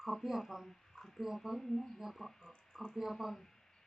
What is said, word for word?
kopi yapalım. Kapı yapalım mı? Yapalım. Kapı yapalım.